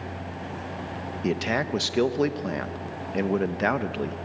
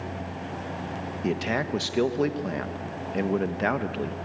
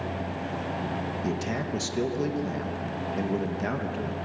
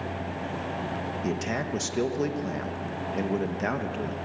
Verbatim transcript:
The attack was skillfully planned and would undoubtedly